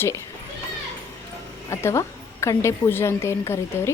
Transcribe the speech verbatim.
ಅಥವಾ ಕಂಡೆ ಪೂಜೆ ಅಂತ ಏನು ಕರಿತೇವೆ ರೀ